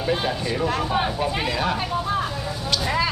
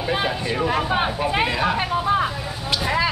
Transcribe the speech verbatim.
俾隻騎到好埋，關邊嚟啊？